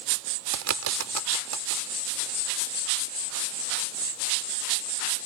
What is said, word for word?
(no speech)